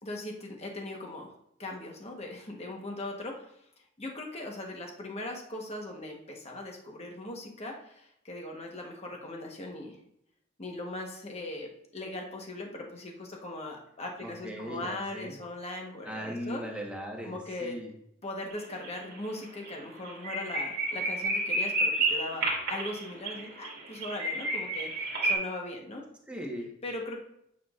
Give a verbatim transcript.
Entonces sí he tenido como cambios, ¿no? De, de un punto a otro. Yo creo que, o sea, de las primeras cosas donde empezaba a descubrir música, que digo, no es la mejor recomendación ni, ni lo más eh, legal posible, pero pues sí, justo como a, aplicaciones okay, como Ares, sí. Online, bueno, ándale, la Ares, como que sí. Poder descargar música que a lo mejor no era la, la canción que querías, pero que te daba algo similar, de, ah, pues órale, ¿no? Como que sonaba bien, ¿no? Sí. Pero creo